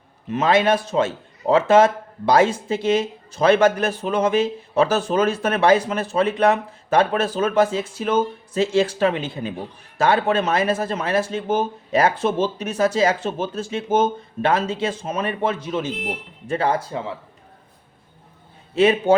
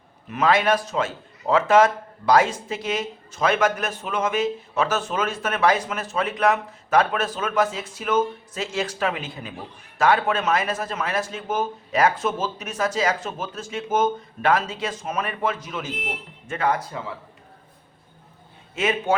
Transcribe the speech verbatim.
Minus ছয়, অর্থাৎ বাইশ থেকে ছয় বাদ দিলে ষোলো হবে, অর্থাৎ ষোলোর স্থানে বাইশ মানে ছয় লিখলাম, তারপরে ষোলোর পাশে এক্স ছিল সেই এক্সটা আমি লিখে নেব, তারপরে মাইনাস আছে মাইনাস লিখবো, একশো বত্রিশ আছে একশো বত্রিশ লিখবো, ডান দিকে সমানের পর জিরো লিখবো যেটা আছে আমার। এরপর